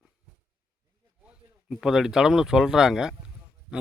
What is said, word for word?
முப்பது அடி தடம்னு சொல்கிறாங்க.